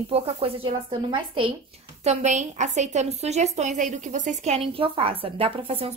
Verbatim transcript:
pouca coisa de elastano, mas tem. Também aceitando sugestões aí do que vocês querem que eu faça. Dá pra fazer uns